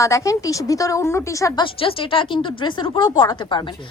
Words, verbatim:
দেখেন ভিতরে অন্য টি শার্ট বা জাস্ট এটা কিন্তু ড্রেসের উপরেও পরাতে পারবেন।